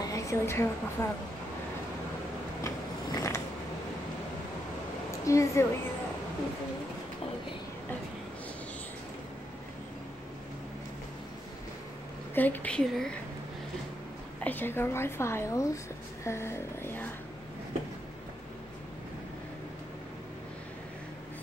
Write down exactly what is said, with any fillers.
I accidentally turned off my phone. You just doing that. Okay, okay. Got a computer. I check out my files. Uh, yeah.